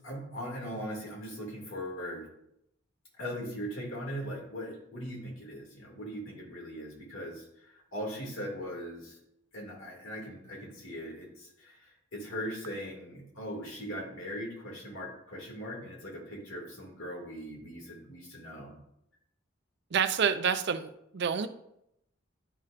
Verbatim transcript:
I'm on in all honesty, I'm just looking for at least your take on it. Like, what what do you think it is? You know, what do you think it really is? Because all she said was, and I and I can I can see it. It's it's her saying, "Oh, she got married?" Question mark question mark, and it's like a picture of some girl we we used to we used to know. That's the that's the the only